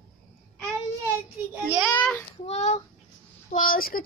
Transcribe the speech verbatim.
Yeah, well, well, let's go.